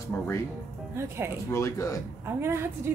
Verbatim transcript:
Marie. Okay. That's really good. I'm gonna have to do